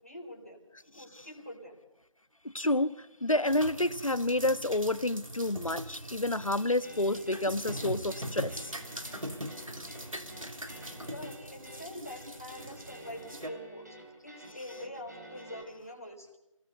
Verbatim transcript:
We would would skip put them. True, the analytics have made us overthink too much. Even a harmless post becomes a source of stress. But at the same time, I understand why people post. It's a way of preserving memories.